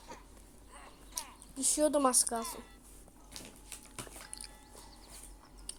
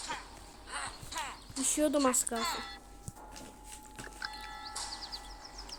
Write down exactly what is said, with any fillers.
Düşüyordum az kalsın.